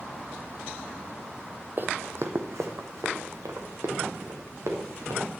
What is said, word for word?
(no speech)